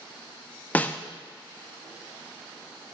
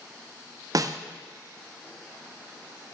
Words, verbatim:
(no speech)